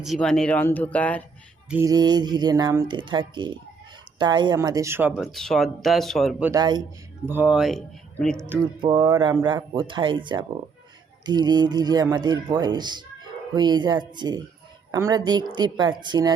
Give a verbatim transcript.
জীবনের অন্ধকার ধীরে ধীরে নামতে থাকে। তাই আমাদের সব সদা সর্বদাই ভয়, মৃত্যুর পর আমরা কোথায় যাব। ধীরে ধীরে আমাদের বয়স হয়ে যাচ্ছে, আমরা দেখতে পাচ্ছি না